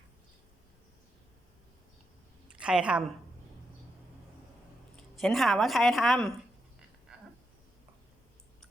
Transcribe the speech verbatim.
ใครทำฉันถามว่าใครทำ